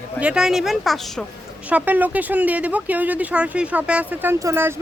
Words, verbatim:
যেটাই নেবেন পাঁচশো। শপের লোকেশন দিয়ে দেবো, কেউ যদি সরাসরি শপে আসতে চান চলে আসবেন।